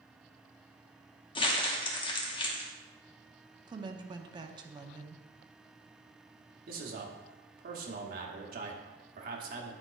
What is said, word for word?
Clement went back to London. This is a personal matter which I perhaps haven't